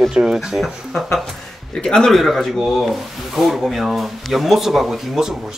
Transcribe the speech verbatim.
쭈지. 이렇게 안으로 열어가지고 거울을 보면 옆모습하고 뒷모습을 볼 수